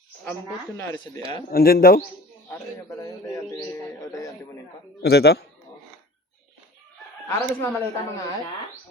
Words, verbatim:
Ambot ko na rin sa diya. Andyan daw? Ara niya pala yun. Oday, anti mo pa. Ito ito? Ara, tas mamalita mga ay?